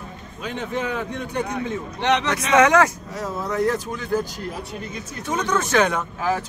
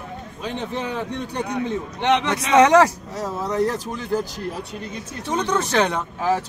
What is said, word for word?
بغينا فيها اثنين وثلاثين مليون. لا ما تستاهلاش. ايوا راه هي تولد هادشي هادشي اللي قلتي تولد رجاله.